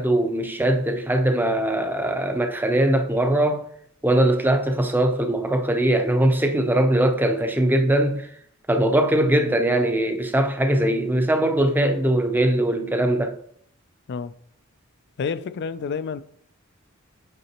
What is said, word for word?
ومش شد لحد ما ما اتخانقنا في مرة، وأنا اللي طلعت خسران في المعركة دي. يعني هو مسكني ضربني، الواد كان غشيم جدا. فالموضوع كبر جدا يعني بسبب حاجة زي، بسبب برضه الحقد والغل والكلام ده. اه. فهي الفكرة ان انت دايما